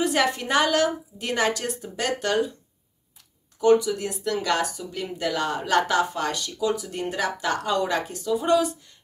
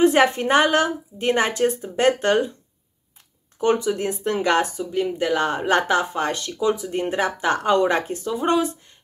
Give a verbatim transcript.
Concluzia finală din acest battle, colțul din stânga Sublim de la Lattafa și colțul din dreapta Arrakis of Rose,